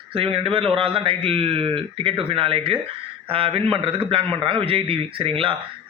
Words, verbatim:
So இவங்க ரெண்டு பேரில் ஒரு ஆள் தான் டைட்டில் டிக்கெட் டு ஃபினாலேக்கு வின் பண்ணுறதுக்கு பிளான் பண்ணுறாங்க விஜய் டிவி. சரிங்களா?